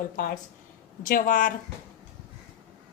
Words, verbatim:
parts. Jawar,